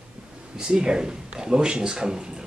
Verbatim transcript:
You see, Harry, that motion is coming from the